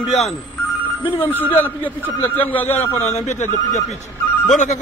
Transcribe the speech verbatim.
Mbiani. Mimi nimemshuhudia anapiga picha plate yangu ya gari hapo na ananiambia atapiga picha. Mbona